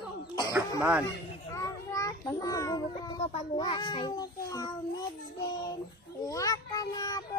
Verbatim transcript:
Rahman. Bang magugutot ikaw pagwa.